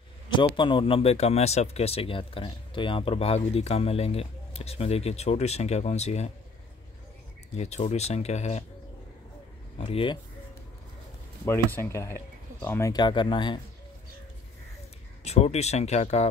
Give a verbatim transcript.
चौपन और नब्बे का मैसअप कैसे ज्ञात करें। तो यहाँ पर भाग विधि काम में लेंगे। इसमें देखिए छोटी संख्या कौन सी है, ये छोटी संख्या है और ये बड़ी संख्या है। तो हमें क्या करना है, छोटी संख्या का